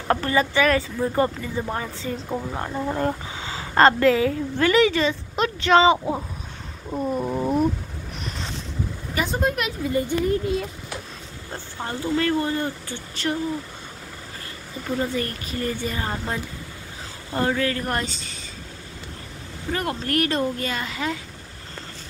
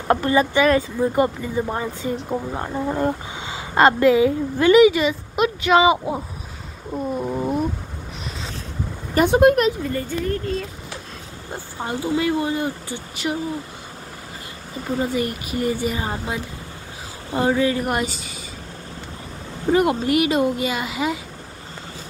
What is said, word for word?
अब लगता है मेरे को अपनी ज़बान से इनको बुलाना पड़ेगा। अबे विलेजर्स उठ जाओ। जैसा कोई गाइस विलेजर ही नहीं है, मैं फालतू में ही बोल रहा हूँ। चलो तो पूरा तो एक ही लेजर रामन ऑलरेडी गाइस पूरा कंप्लीट हो गया है।